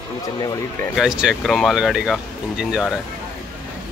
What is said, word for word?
चलने वाली train. Guys check करो, मालगाड़ी का इंजन जा रहा है।